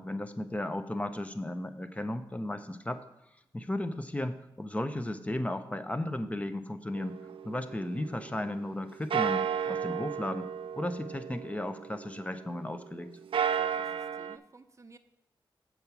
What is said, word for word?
wenn das mit der automatischen ähm, Erkennung dann meistens klappt. Mich würde interessieren, ob solche Systeme auch bei anderen Belegen funktionieren, zum Beispiel Lieferscheinen oder Quittungen aus dem Hofladen, oder ist die Technik eher auf klassische Rechnungen ausgelegt?